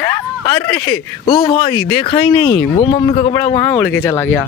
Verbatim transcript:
अरे ओ भाई देखा ही नहीं, वो मम्मी का कपड़ा वहाँ उड़ के चला गया।